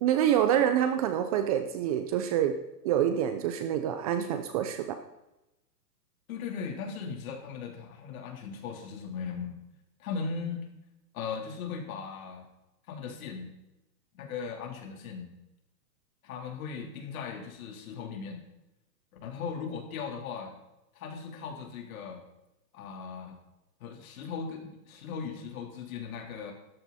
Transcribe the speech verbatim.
那那有的人他们可能会给自己就是有一点就是那个安全措施吧。对对对，但是你知道他们的他们的安全措施是什么样吗？他们呃就是会把他们的线那个安全的线，他们会钉在就是石头里面，然后如果掉的话，它就是靠着这个啊、和石头跟石头与石头之间的那个